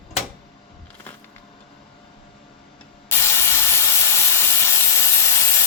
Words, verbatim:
(no speech)